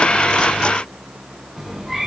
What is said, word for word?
(no speech)